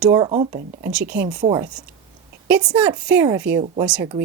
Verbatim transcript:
door opened, and she came forth. "It's not fair of you," was her greeting.